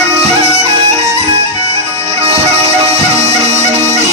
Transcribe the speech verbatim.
(no speech)